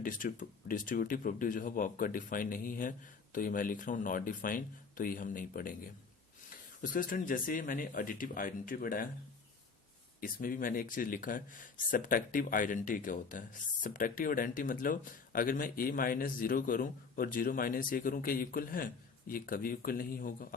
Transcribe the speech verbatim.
Distributive probability जो है वो आपका डिफाइन नहीं है, तो ये मैं लिख रहा हूँ नॉट डिफाइंड, तो ये हम नहीं पढ़ेंगे। उसके स्टूडेंट जैसे मैंने एडिटिव आइडेंटिटी पढ़ाया, इसमें भी मैंने एक चीज लिखा है सब्ट्रैक्टिव आइडेंटिटी क्या होता है। सब्ट्रैक्टिव आइडेंटिटी मतलब अगर मैं a माइनस जीरो करूं और जीरो माइनस ए करूं क्या इक्वल है, ये कभी इक्वल नहीं होगा।